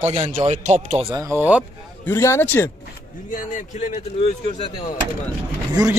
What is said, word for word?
Qolgan joyi top-toza. Hop. Yurgani-chi? Yurganni ham kilometrni o'zi ko'rsatyapman.